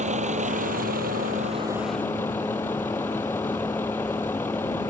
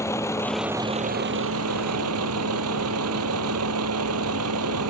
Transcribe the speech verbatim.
(no speech)